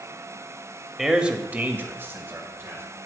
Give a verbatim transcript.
Airs are dangerous since our attack.